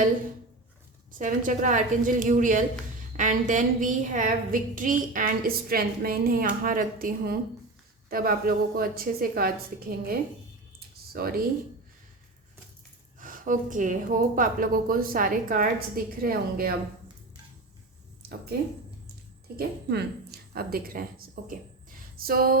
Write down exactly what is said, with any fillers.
Seven चक्र archangel यूरियल, and then we have victory and strength. मैं इन्हें यहाँ रखती हूँ तब आप लोगों को अच्छे से कार्ड्स दिखेंगे। सॉरी, ओके, होप आप लोगों को सारे कार्ड्स दिख रहे होंगे अब। ओके, ठीक है, हम्म अब दिख रहे हैं। ओके, सो